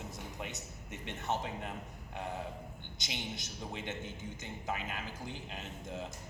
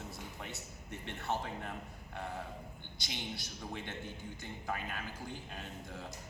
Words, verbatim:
things in place. They've been helping them uh, change the way that they do things dynamically and uh,